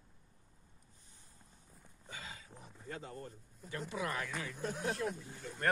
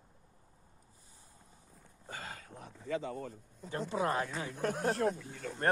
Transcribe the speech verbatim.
Ладно, я доволен. Да правильно.